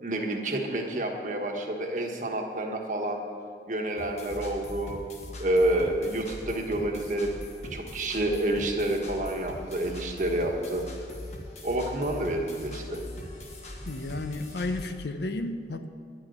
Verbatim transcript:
ne bileyim kek yapmaya başladı. El sanatlarına falan yönelenler oldu. Ee, YouTube'da videolar izleyip birçok kişi ev işleri falan yaptı, el işleri yaptı. O bakımdan da verimli işte. Yani aynı fikirdeyim.